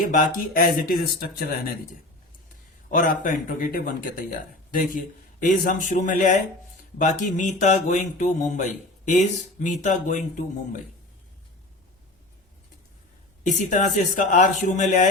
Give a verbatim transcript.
ये बाकी as it is structure रहने दीजिए और आपका इंट्रोगेटिव बन के तैयार है। देखिए इज हम शुरू में ले आए, बाकी मीता going to Mumbai, is Meeta going to Mumbai. इसी तरह से इसका आर शुरू में ले आए,